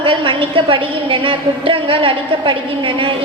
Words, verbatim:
மன்னிக்கப்படுகின்றன, குற்றங்கள் அளிக்கப்படுகின்றன.